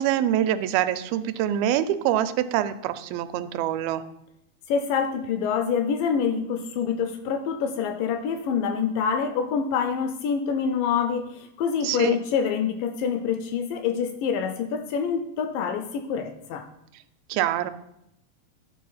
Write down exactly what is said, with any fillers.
è meglio avvisare subito il medico o aspettare il prossimo controllo? Se salti più dosi, avvisa il medico subito, soprattutto se la terapia è fondamentale o compaiono sintomi nuovi, così puoi Sì, ricevere indicazioni precise e gestire la situazione in totale sicurezza. chiaro.